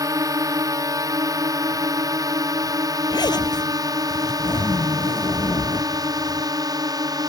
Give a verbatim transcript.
(no speech)